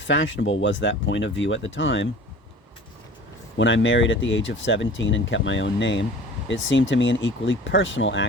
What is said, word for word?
fashionable was that point of view at the time. When I married at the age of seventeen and kept my own name, it seemed to me an equally personal act